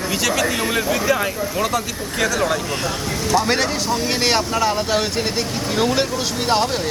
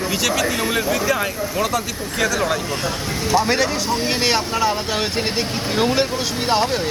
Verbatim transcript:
BJP তৃণমূলের বিরুদ্ধে গণতান্ত্রিক প্রক্রিয়াতে লড়াই করবে। বামেরা যে সঙ্গে নিয়ে আপনারা আলাদা হয়েছেন, এতে কি তৃণমূলের কোনো সুবিধা হবে?